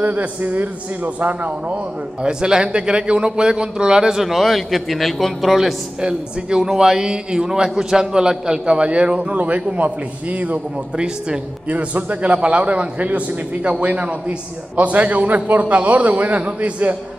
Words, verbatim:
puede decidir si lo sana o no. A veces la gente cree que uno puede controlar eso. No, el que tiene el control es él. Así que uno va ahí y uno va escuchando al, al caballero, uno lo ve como afligido, como triste, y resulta que la palabra evangelio significa buena noticia. O sea que uno es portador de buenas noticias.